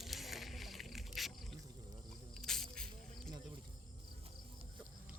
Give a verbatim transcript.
പിന്നെ അത് പിടിക്കും.